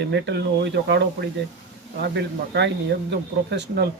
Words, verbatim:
મેટલનો હોય તો કાળો પડી જાય. આ બેલ્ટમાં કાંઈ નહીં, એકદમ પ્રોફેશનલ